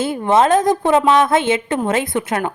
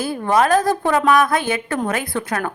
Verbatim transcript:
வலது புறமாக எட்டு முறை சுற்றணும்.